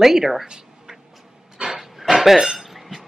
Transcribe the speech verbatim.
later. But